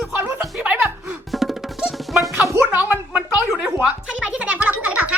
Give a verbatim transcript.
ความรู้สึกพี่ไบค์แบบมันคำพูดน้องมันมันก้องอยู่ในหัวใช่พี่ไบค์ที่แสดงเพราะเราคู่กันหรือเปล่าคะ